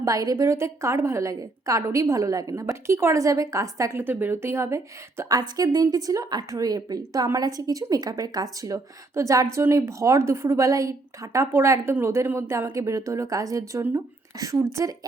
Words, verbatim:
বাইরে বেরোতে কার ভালো লাগে? কারোরই ভালো লাগে না, বাট কী করা যাবে, কাজ থাকলে তো বেরোতেই হবে। তো আজকের দিনটি ছিল আঠেরোই এপ্রিল। তো আমার আজকে কিছু মেকআপের কাজ ছিল, তো যার জন্য এই ভর দুপুরবেলা এই ঠাটা পোড়া একদম রোদের মধ্যে আমাকে বেরোতে হলো কাজের জন্য। সূর্যের